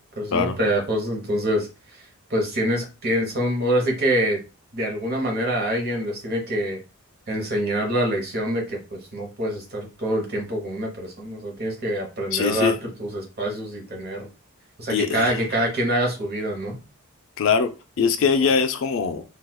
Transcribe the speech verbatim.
pues son Claro. pegajosos, entonces, pues tienes, tienes, son, ahora sí que de alguna manera alguien les tiene que enseñar la lección de que pues no puedes estar todo el tiempo con una persona, o sea, tienes que aprender Sí, a sí. darte tus espacios y tener, o sea, Y, que cada, que cada quien haga su vida, ¿no? claro. Y es que ella es como